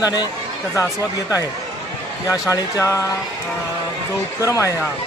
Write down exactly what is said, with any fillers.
त्याचा आस्वाद घेत आहेत. या शाळेचा जो उपक्रम आहे हा